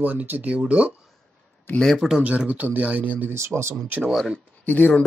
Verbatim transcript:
నుంచి దేవుడు లేపటం జరుగుతుంది ఆయన యందు విశ్వాసం ఉంచిన వారిని. ఇది రెండు